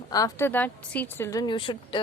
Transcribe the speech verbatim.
After that, see children, you should uh,